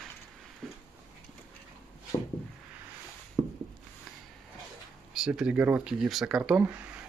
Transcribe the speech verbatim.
Все перегородки гипсокартон.